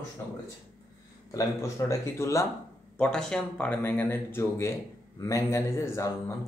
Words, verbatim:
প্রশ্ন করেছে। তাহলে আমি প্রশ্নটা কি তুললাম, পটাশিয়াম পারম্যাঙ্গানেট যৌগে ম্যাঙ্গানিজের জারণ মান